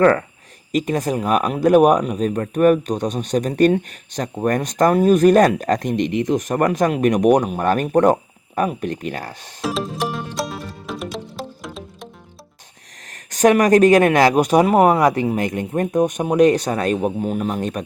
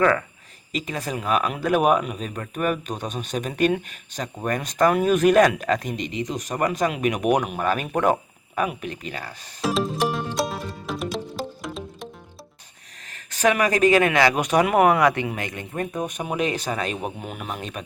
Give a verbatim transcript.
Ikinasal nga ang dalawa November twelve, two thousand seventeen sa Queenstown, New Zealand at hindi dito sa bansang binubuo ng maraming puno, ang Pilipinas. Sa mga kaibigan na nagustuhan mo ang ating maikling kwento, sa muli sana ay huwag mo namang ipag